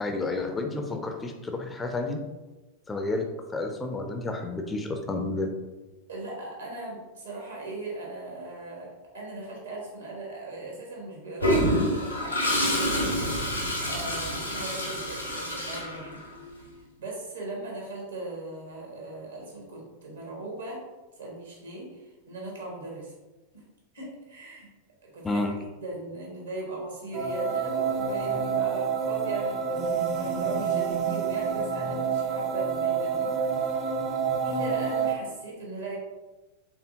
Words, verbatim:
ايوه ايوه، طب انت ما فكرتيش تروحي حاجه تانية في مجالك في ألسن، ولا انت ما حبيتيش اصلا المجال؟ لا انا بصراحه ايه، انا انا دخلت ألسن، انا اساسا مش بارادتي، يعني انا ما حبيتش آه، حابب الشغلانه دي. بس لما دخلت آه، آه، ألسن كنت مرعوبه، ما تسالنيش ليه، ان انا اطلع مدرسه. كنت خايفه امم. جدا ان ده يبقى مصيري، يعني انا م- يعني مع الاحتفاظ يعني ب- باحترامي الشديد ليهم يعني، بس انا مش حابه المهنه دي. الا اما حسيت انه لا،